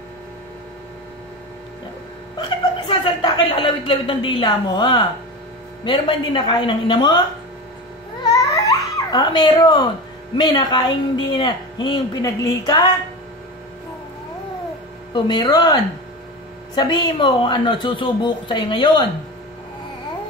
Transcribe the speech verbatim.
Bakit pag nagsasalta ka, lalawit-lawit ng dila mo, ha? Meron ba hindi nakain ng ina mo? Ah, meron. May nakain hindi na yung pinaglihi ka? O meron. Sabihin mo kung ano susubok sa'yo ngayon.